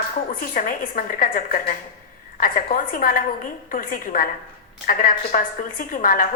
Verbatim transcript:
आपको उसी समय इस मंत्र का जप करना है। अच्छा, कौन सी माला होगी? तुलसी की माला। अगर आपके पास तुलसी की माला हो